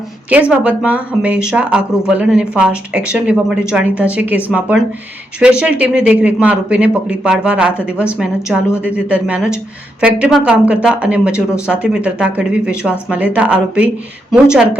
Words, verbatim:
Case બાબતમાં હંમેશા આકરું વલણ અને ફાસ્ટ એક્શન લેવા માટે જાણીતા છે. કેસમાં પણ સ્પેશિયલ ટીમની દેખરેખમાં આરોપીને પકડી પાડવા રાત દિવસ મહેનત ચાલુ હતી. તે દરમિયાન જ ફેક્ટરીમાં કામ કરતા અને મજૂરો સાથે મિત્રતા કેળવી વિશ્વાસમાં લેતા આરોપી મૂળ ઝારખંડ